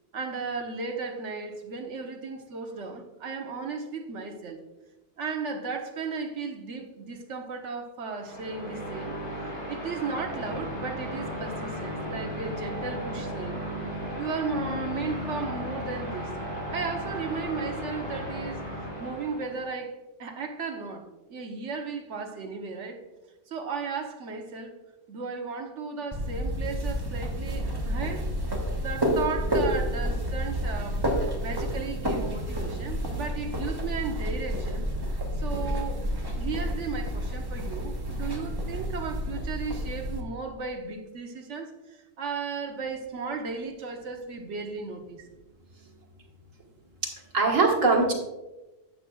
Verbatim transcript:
And uh, late at nights, when everything slows down, I am honest with myself. And uh, that's when I feel deep discomfort of uh, staying the same. It is not loud, but it is persistence, like a gentle push saying, you are mo- meant for more than this. I also remind myself that is moving whether I act or not. A year will pass anyway, right? So I ask myself, do I want to the same place or slightly ahead? The thought uh, doesn't uh, magically give motivation, but it gives me a direction. So here's the, my question for you. Do you think our future is shaped more by big decisions or by small daily choices we barely notice? I have come